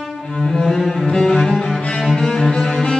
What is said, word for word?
(no speech)